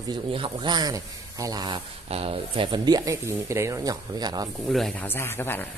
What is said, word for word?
ví dụ như họng ga này hay là uh, về phần điện ấy thì những cái đấy nó nhỏ với cả nó cũng lười tháo ra các bạn ạ.